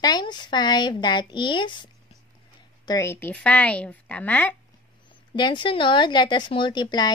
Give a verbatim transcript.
times five, that is thirty-five. Tama? Then, sunod, let us multiply